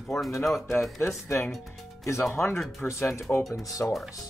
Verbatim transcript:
Important to note that this thing is one hundred percent open source.